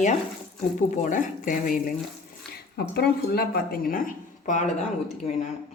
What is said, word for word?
உப்பு போட தேவையில்லைங்க. அப்புறம் ஃபுல்லாக பார்த்திங்கன்னா பால் தான் ஊற்றிக்குவேன் நான்.